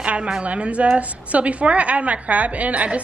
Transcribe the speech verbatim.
add my lemon zest. So before I add my crab in, I just